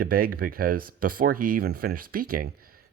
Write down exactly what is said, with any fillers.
to beg because before he even finished speaking,